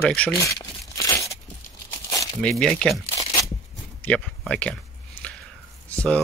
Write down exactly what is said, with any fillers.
actually. Maybe I can. Yep, I can. So